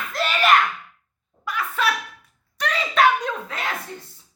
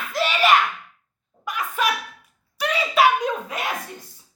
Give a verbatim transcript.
Filha, passa trinta mil vezes.